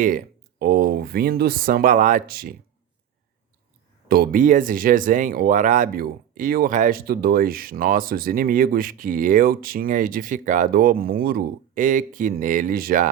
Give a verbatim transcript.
ouvindo Sambalate, Tobias e Gesem, o arábio, e o resto dos nossos inimigos, que eu tinha edificado o muro, e que nele já